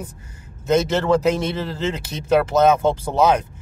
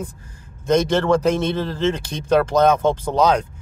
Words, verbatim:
They did what they needed to do to keep their playoff hopes alive.